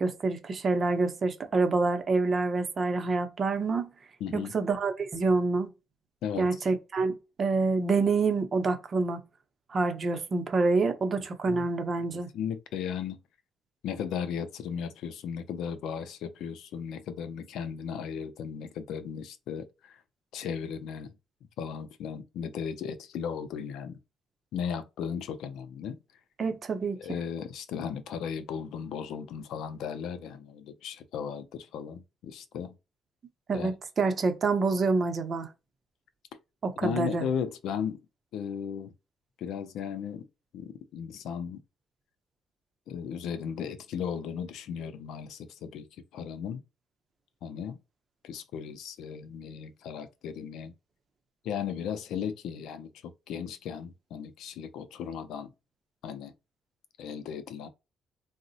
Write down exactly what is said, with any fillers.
Gösterişli şeyler, gösterişli arabalar, evler vs. hayatlar mı Hı hı. yoksa daha vizyonlu, Evet. gerçekten, eee, deneyim odaklı mı harcıyorsun parayı? O da çok önemli bence. Kesinlikle, yani. Ne kadar yatırım yapıyorsun, ne kadar bağış yapıyorsun, ne kadarını kendine ayırdın, ne kadarını, işte, çevrene falan filan, ne derece etkili oldun, yani. Ne yaptığın çok önemli. E, tabii ki. Eee, işte, hani, "Parayı buldun, bozuldun." falan derler ya, hani, öyle bir şaka vardır falan, işte. Eee Evet, gerçekten bozuyor mu acaba o Yani, kadarı? evet, ben, eee, biraz, yani, ııı, insan, eee, üzerinde etkili olduğunu düşünüyorum maalesef tabii ki paranın. Hani, psikolojisini, karakterini, yani, biraz hele ki, yani, çok gençken, hani, kişilik oturmadan, hani, elde edilen